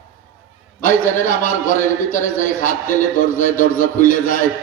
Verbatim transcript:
ভাই জানেন আমার ঘরের ভিতরে যাই হাত দিলে দরজায় দরজা খুলে যায়।